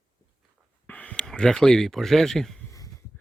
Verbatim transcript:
жахливій пожежі